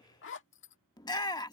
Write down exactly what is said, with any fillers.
Ass!